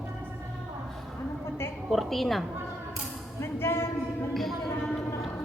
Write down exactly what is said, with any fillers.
Anong puti? Cortina. Nandyan. Nandyan sila.